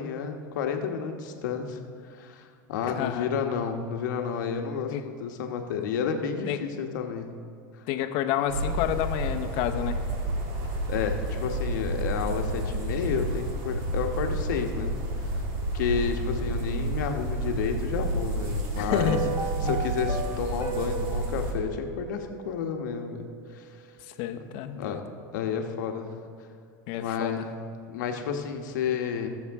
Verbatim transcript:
manhã, quarenta minutos de distância. Ah, não vira não, não vira não, aí eu não gosto muito dessa matéria. E ela é bem difícil tem, também. Tem que acordar umas cinco horas da manhã, no caso, né? É, tipo assim, a aula é sete e meia, eu, tenho que acordar, eu acordo seis, né? Porque, tipo assim, eu nem me arrumo direito, já vou, velho. Mas se eu quisesse tomar um banho, tomar um café, eu tinha que acordar cinco horas da manhã, velho. Certo, tá. Ah, aí é foda. É mas, foda. Mas, tipo assim, você...